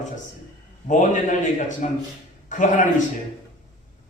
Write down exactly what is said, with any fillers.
오셨습니다. 먼 옛날 얘기 같지만 그 하나님이시에요.